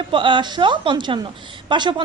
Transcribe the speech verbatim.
পাঁচশো পঞ্চান্ন পাঁচশো